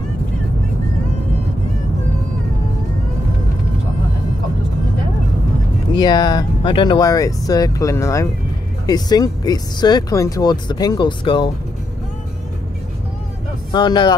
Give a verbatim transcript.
Yeah, I don't know where it's circling though. It's it's circling towards the Pingle Skull. Oh no, that's